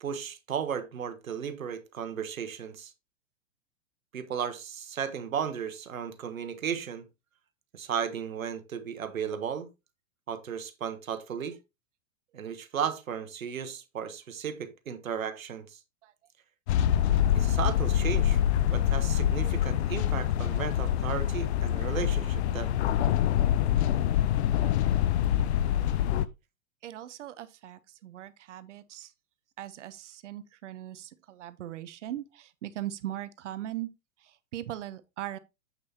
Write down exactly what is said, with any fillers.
push toward more deliberate conversations. People are setting boundaries around communication, deciding when to be available, how to respond thoughtfully, and which platforms to use for specific interactions. It's a subtle change, but has significant impact on mental clarity and relationship depth. It also affects work habits as asynchronous collaboration becomes more common. People are are